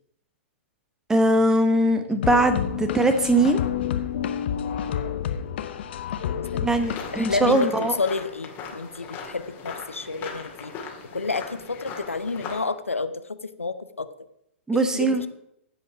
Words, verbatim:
أم، بعد ثلاث سنين يعني ان شاء تحلمي انك الله. توصلي لايه وانتي بتحبي تمارسي الشغلانه دي؟ كل اكيد فتره بتتعلمي منها اكتر او بتتحطي في مواقف اكتر. ايه اللي بصي، نفسك